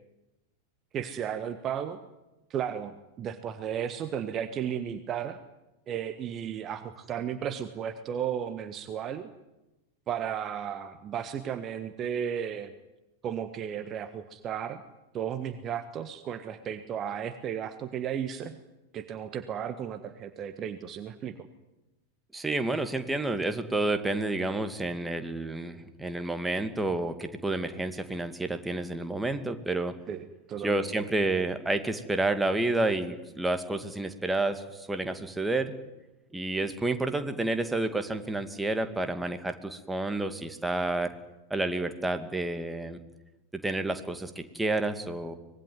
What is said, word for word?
que se haga el pago. Claro, después de eso tendría que limitar eh, y ajustar mi presupuesto mensual para básicamente como que reajustar todos mis gastos con respecto a este gasto que ya hice, que tengo que pagar con la tarjeta de crédito. ¿Sí me explico? Sí, bueno, sí entiendo. De eso todo depende, digamos, en el, en el momento, o qué tipo de emergencia financiera tienes en el momento, pero Sí, yo totalmente. siempre hay que esperar la vida y las cosas inesperadas suelen a suceder. Y es muy importante tener esa educación financiera para manejar tus fondos y estar a la libertad de, de tener las cosas que quieras o